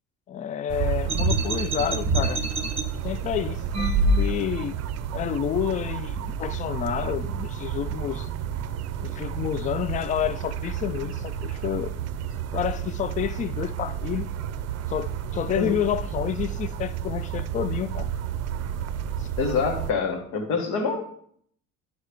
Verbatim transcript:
é, monopolizaram, cara. Sempre é isso, sempre é Lula e Bolsonaro. Nesses últimos, nesses últimos anos, né, a galera só pensa nisso, só pensa, parece que só tem esses dois partidos, só, só tem as duas opções e se esquece do restante todinho, cara. Exato, cara. Eu penso, é bom.